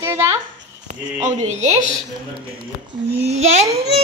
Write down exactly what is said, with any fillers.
After that, I'll do this. Then